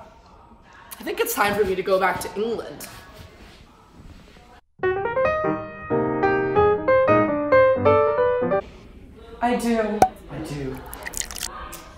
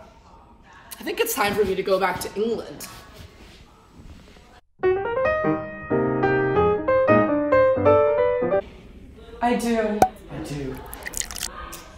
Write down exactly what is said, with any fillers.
I think it's time for me to go back to England. I do. I do.